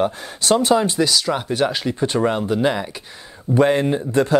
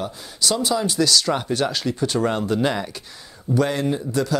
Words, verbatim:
Sometimes this strap is actually put around the neck when the person